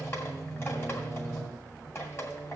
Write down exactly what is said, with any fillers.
(no speech)